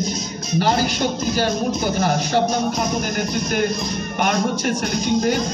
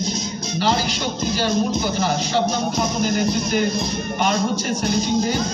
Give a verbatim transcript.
নারী শক্তি যার মূল কথা, শবনম খাতুনের নেতৃত্বে পার হচ্ছে সেলিটিং বেস।